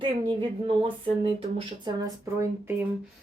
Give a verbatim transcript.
інтимні відносини, тому що це в нас про інтим.